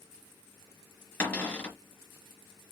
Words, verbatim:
(no speech)